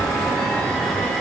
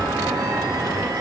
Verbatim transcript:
(no speech)